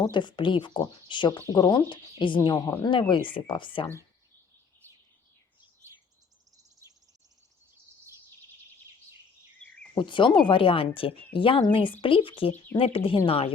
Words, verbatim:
в плівку, щоб ґрунт із нього не висипався. У цьому варіанті я низ плівки не підгинаю.